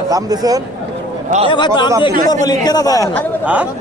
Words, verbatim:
দাম দিছেন? এ ভাই দাম দিয়ে কি করব লিখতে না যায়? হ্যাঁ